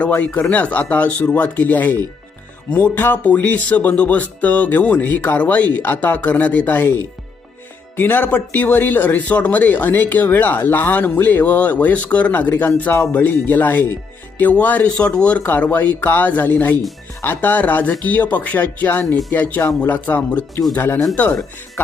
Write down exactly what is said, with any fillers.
कारवाई करण्यास आता सुरुवात केली आहे. मोठा पोलीस बंदोबस्त घेऊन ही कारवाई आता करण्यात येत आहे. किनारपट्टीवरील रिसॉर्टमध्ये अनेक वेळा लहान मुले व वयस्कर नागरिकांचा बळी गेला आहे. तेव्हा रिसॉर्टवर कारवाई का झाली नाही? आता राजकीय पक्षाच्या नेत्याच्या मुलाचा मृत्यू झाल्यानंतर